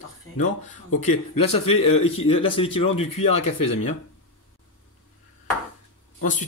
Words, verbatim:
Parfait. Non? Ok. Là, ça fait, euh, là, c'est l'équivalent d'une cuillère à café, les amis. Hein. Ensuite.